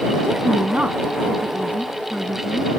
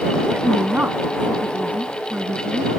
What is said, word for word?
Certainly not, said the baby, fervently.